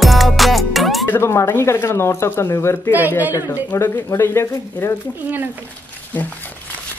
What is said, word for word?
ഇതിപ്പോ മടങ്ങി കിടക്കുന്ന നോട്ടൊക്കെ നിവർത്തി റെഡിയാക്കട്ടോ. ഇങ്ങോട്ടേക്ക് ഇങ്ങോട്ട് ഇതിലേക്ക് ഇരവെക്ക്